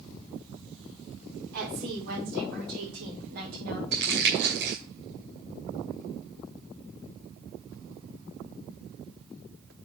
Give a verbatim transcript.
At sea, Wednesday, March eighteenth, nineteen oh.